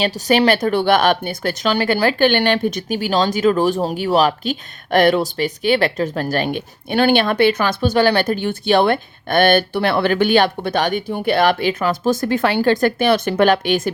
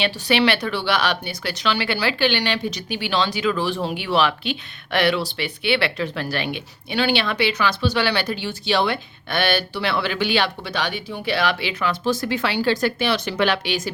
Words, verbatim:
तो same method होगा, आपने इसको एचलॉन में कन्वर्ट कर लेना है, फिर जितनी भी नॉन जीरो रोज़ होंगी वो आपकी रो स्पेस के वेक्टर्स बन जाएंगे। इन्होंने यहाँ पे ए ट्रांसपोज वाला मेथड यूज़ किया हुआ है, तो मैं ओवरेबली आपको बता देती हूँ कि आप ए ट्रांसपोज से भी फाइंड कर सकते हैं और सिंपल आप ए से